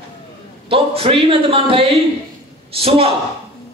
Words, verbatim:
Top three में teman baik, Suwa.